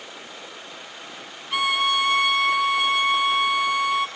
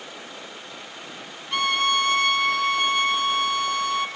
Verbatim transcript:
(no speech)